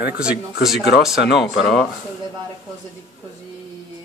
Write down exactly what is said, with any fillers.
Non è così, così grossa no, però...